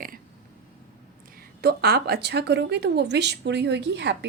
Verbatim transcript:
हैं। तो आप अच्छा करोगे तो वो विश पूरी होगी, हैप्पी